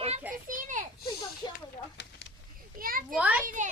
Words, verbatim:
You okay. have to see this. Please don't kill me, though. You have to what? see this.